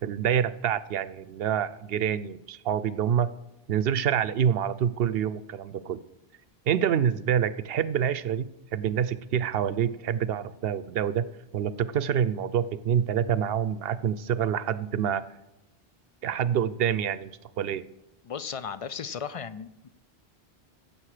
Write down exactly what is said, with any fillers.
في الدايره بتاعتي، يعني اللي هو جيراني واصحابي اللي هم ننزلوا الشارع الاقيهم على طول كل يوم والكلام ده كله. انت بالنسبه لك بتحب العشره دي؟ بتحب الناس الكتير حواليك؟ بتحب تعرف ده وده وده، ولا بتقتصر الموضوع في اتنين تلاته معاهم معاك من الصغر لحد ما حد قدام يعني مستقبليا؟ بص انا عن نفسي الصراحه يعني